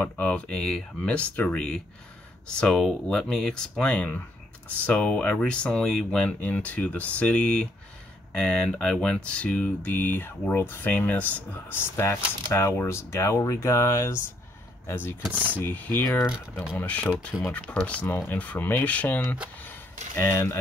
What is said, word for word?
of a mystery, so let me explain. So I recently went into the city and I went to the world famous Stack's Bowers Gallery, guys. As you can see here, I don't want to show too much personal information, and I